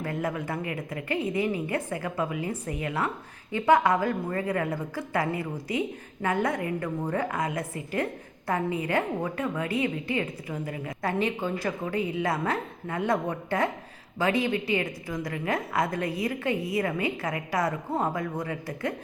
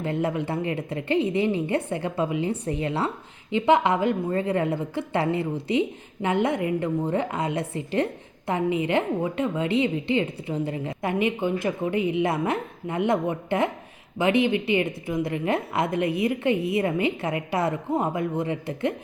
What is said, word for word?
வெள்ளை அவல் தாங்க எடுத்திருக்கேன். இதே நீங்கள் சிகப்பவல்லையும் செய்யலாம். இப்போ அவல் முழுகிற அளவுக்கு தண்ணீர் ஊற்றி நல்லா ரெண்டு முறை அலசிட்டு தண்ணீரை ஒட்டை வடியை விட்டு எடுத்துகிட்டு வந்துடுங்க. தண்ணீர் கொஞ்சம் கூட இல்லாமல் நல்லா ஒட்டை வடியை விட்டு எடுத்துகிட்டு வந்துடுங்க. அதில் இருக்க ஈரமே கரெக்டாக இருக்கும் அவல் ஊறத்துக்கு.